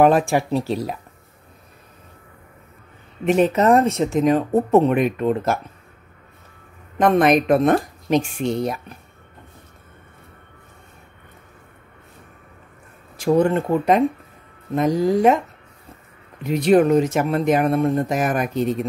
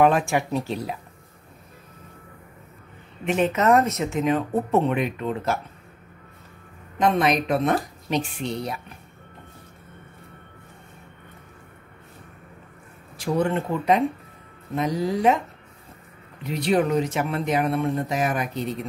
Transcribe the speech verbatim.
സവാള ചട്നിക്കില്ല. ഇതിലേക്ക് ആവശ്യത്തിന് ഉപ്പും കൂടി ഇട്ട് കൊടുക്കാം. നന്നായിട്ടൊന്ന് മിക്സ് ചെയ്യാം. ചോറിന് കൂട്ടാൻ നല്ല രുചിയുള്ളൊരു ചമ്മന്തിയാണ് നമ്മൾ ഇന്ന് തയ്യാറാക്കിയിരിക്കുന്നത്.